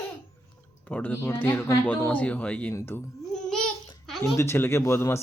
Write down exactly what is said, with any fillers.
পড়তে পড়তে এরকম বদমাশি হয়, কিন্তু কিন্তু ছেলেকে বদমাশি